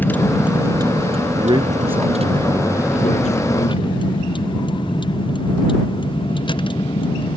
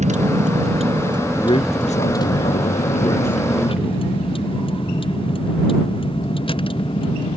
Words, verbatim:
Oui.